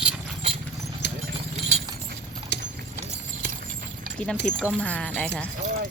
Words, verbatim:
พี่น้ำทิพย์ก็มานะคะ